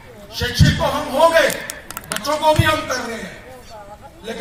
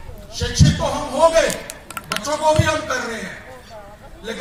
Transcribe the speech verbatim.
शिक्षित तो हम हो गए, बच्चों को भी हम कर रहे हैं।